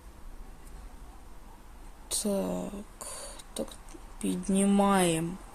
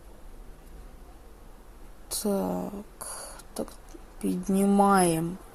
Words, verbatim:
Так, так, піднімаємо.